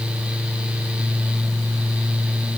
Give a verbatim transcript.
(no speech)